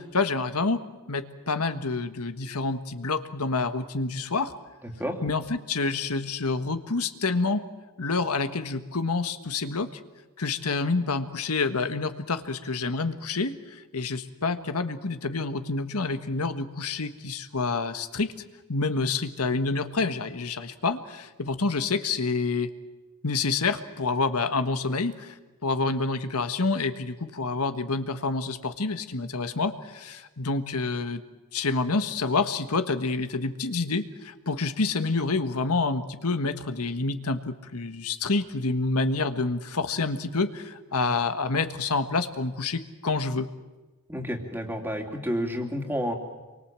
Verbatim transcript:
Tu vois, j'aimerais vraiment mettre pas mal de de différents petits blocs dans ma routine du soir, D'accord. mais en fait, je je je repousse tellement l'heure à laquelle je commence tous ces blocs, que je termine par me coucher, heu, bah, une heure plus tard que ce que j'aimerais me coucher et je suis pas capable du coup d'établir une routine nocturne avec une heure de coucher qui soit stricte ou même, heu, stricte à une demi heure près, j'y arrive j'y arrive pas et pourtant je sais que c'est nécessaire pour avoir, bah, un bon sommeil, pour avoir une bonne récupération et puis du coup pour avoir des bonnes performances sportives, ce qui m'intéresse moi. Donc heu, j'aimerais bien savoir si toi tu as des tu des petites idées pour que je puisse améliorer ou vraiment un petit peu mettre des limites un peu plus strictes ou des manières de me forcer un petit peu à à mettre ça en place pour me coucher quand je veux. OK, d'accord. Bah, écoute, heu, je comprends, hein.